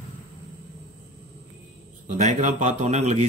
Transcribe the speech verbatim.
diagram பார்த்தோன்னே உங்களுக்கு